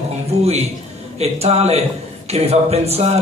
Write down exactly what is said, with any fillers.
con voi è tale che mi fa pensare